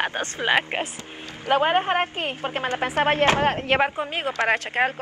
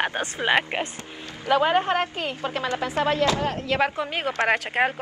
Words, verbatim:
Patas flacas. La voy a dejar aquí porque me la pensaba llevar, llevar conmigo para checar el